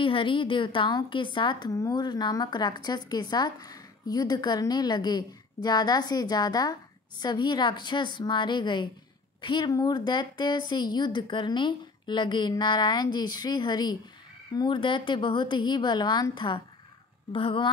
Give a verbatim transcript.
हरि देवताओं के साथ मूर नामक राक्षस के साथ युद्ध करने लगे। ज़्यादा से ज़्यादा सभी राक्षस मारे गए। फिर मूर दैत्य से युद्ध करने लगे। नारायण जी श्री हरि मूर दैत्य बहुत ही बलवान था। भगवान